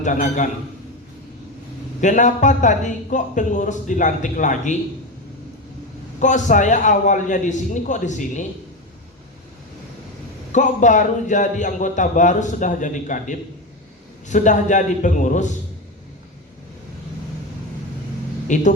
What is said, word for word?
Rencanakan. Kenapa tadi kok pengurus dilantik lagi? Kok saya awalnya di sini kok di sini? Kok baru jadi anggota baru sudah jadi kadip? Sudah jadi pengurus? Itu